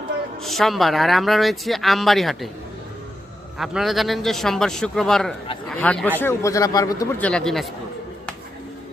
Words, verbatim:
সোমবার, আর আমরা রয়েছি আমবাড়ি হাটে। আপনারা জানেন যে সোমবার শুক্রবার হাট বসে উপজেলা পার্বতীপুর, জেলা দিনাজপুর।